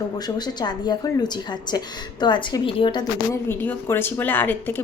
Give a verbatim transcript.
তো বসে বসে চা দিয়ে এখন লুচি খাচ্ছে। তো আজকে ভিডিওটা দুদিনের ভিডিও করেছি বলে আর এর থেকে